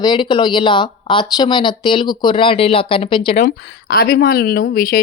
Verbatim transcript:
వేడుకలో ఇలా అచ్చమైన తెలుగు కుర్రాడిలా కనిపించడం అభిమానులను విశేష